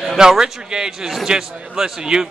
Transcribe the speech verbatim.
No, Richard Gage is just, listen, you